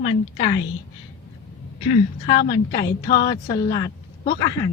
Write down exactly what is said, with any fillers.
มันไก่ ข้าวมันไก่ทอดสลัดพวกอาหาร